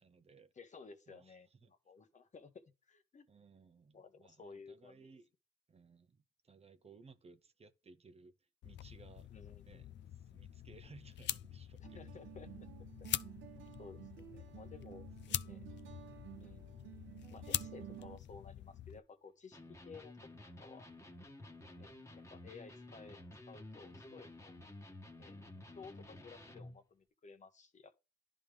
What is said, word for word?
なので。え、そうですよね。うん。まあでもそういう感じです。うん。お互いこううまく付き合っていける道がね、うん、見つけられたらいいでしょうね。そうですよね。まあでも、ね、うん、まあエッセイとかはそうなりますけど、やっぱこう知識系のこととかは、ね、やっぱ エーアイ 使え使うとすごいこう、ね、表とかグラフでもまとめてくれますし、やっ